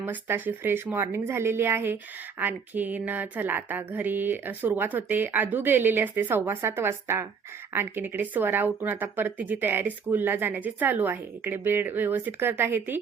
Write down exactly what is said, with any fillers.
मस्त अशी fresh morning झालेली आहे. आणखीन चला आता घरी सुरुवात होते. आदू गेलेली असते सव्वा सात वाजता. आणखीन इकडे स्वरा उठून आता परत तिची तयारी स्कूलला जाण्याची चालू आहे. इकडे बेड व्यवस्थित करत आहे ती.